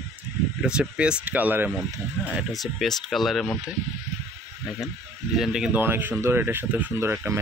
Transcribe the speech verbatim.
এটা হচ্ছে পেস্ট কালারের মধ্যে। হ্যাঁ, এটা হচ্ছে পেস্ট কালারের মধ্যে। দেখেন ডিজাইনটা কিন্তু অনেক সুন্দর, এটার সাথে সুন্দর একটা